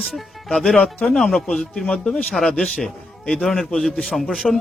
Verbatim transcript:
তাদের অর্থায়নে আমরা প্রযুক্তির মাধ্যমে সারা দেশে এই ধরনের প্রযুক্তি সম্প্রসারণ